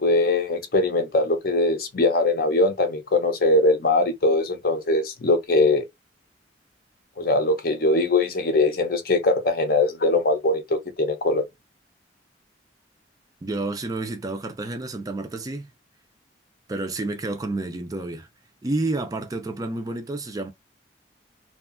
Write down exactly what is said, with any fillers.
pude experimentar lo que es viajar en avión, también conocer el mar y todo eso. Entonces, lo que, o sea, lo que yo digo y seguiré diciendo es que Cartagena es de lo más bonito que tiene Colombia. Yo sí no he visitado Cartagena, Santa Marta sí, pero sí me quedo con Medellín todavía. Y aparte otro plan muy bonito se llama